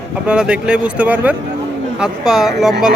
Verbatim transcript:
আপনারা দেখলেই বুঝতে পারবেন। হাত পা লম্বা